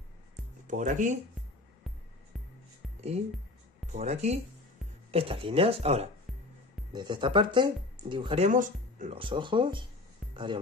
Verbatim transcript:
por aquí y por aquí estas líneas. Ahora, desde esta parte dibujaríamos los ojos, haríamos